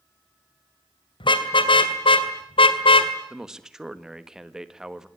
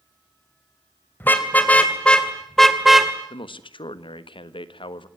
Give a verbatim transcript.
The most extraordinary candidate, however,